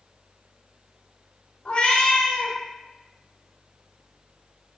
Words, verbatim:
(no speech)